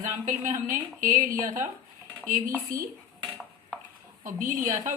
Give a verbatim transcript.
example में हमने ए लिया था, ए बी सी, और बी लिया था